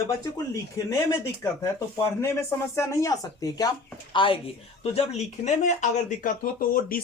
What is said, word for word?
बच्चे को लिखने में दिक्कत है तो पढ़ने में समस्या नहीं आ सकती है, क्या आएगी। तो जब लिखने में अगर दिक्कत हो तो वो